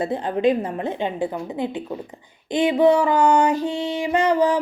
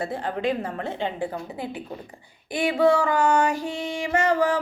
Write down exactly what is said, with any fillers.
അവിടെയും നമ്മൾ രണ്ട് കൗണ്ട് നീട്ടിക്കൊടുക്കുക. ഇബ്രാഹീമ വ